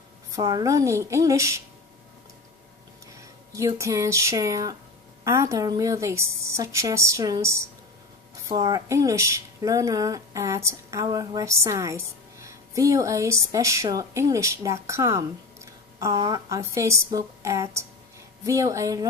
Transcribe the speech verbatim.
For learning English, you can share other music suggestions for English learner at our website v o a special english dot com or on Facebook at V O A